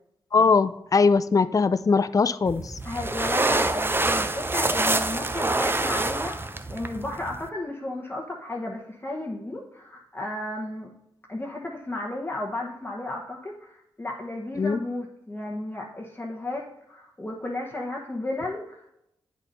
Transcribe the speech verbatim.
آه، أيوه سمعتها بس ما رُحتهاش خالص. هي يعني الفكرة إن المصيف اللي إحنا عليها يعني البحر أعتقد مش هو مش ألطف حاجة، بس سايد دي آمم، دي حتّة في إسماعيلية أو بعد إسماعيلية أعتقد، لأ لذيذة إمم. موت، يعني الشاليهات وكلّها شاليهات وفِلَل